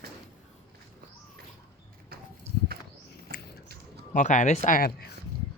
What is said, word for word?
มาขายได้สะอาด